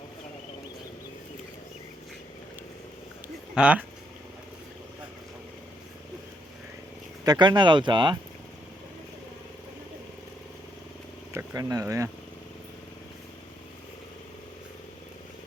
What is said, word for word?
हा तकडनं जाऊचा हा तकडनं जाऊया